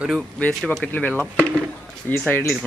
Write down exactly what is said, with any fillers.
ഒരു വേസ്റ്റ് ബക്കറ്റിൽ വെള്ളം ഈ സൈഡിൽ ഇരിപ്പുണ്ട്.